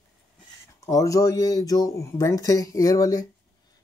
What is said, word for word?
और जो ये जो वेंट थे एयर वाले